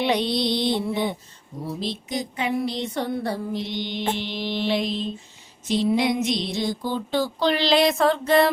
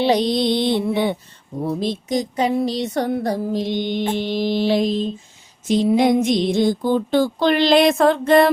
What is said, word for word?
இந்த பூமிக்கு கண்ணீர் சொந்தம் இல்லை. சின்னஞ்சிறு கூட்டுக்குள்ளே சொர்க்கம்